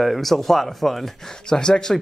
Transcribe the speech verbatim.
It was a lot of fun. So I was actually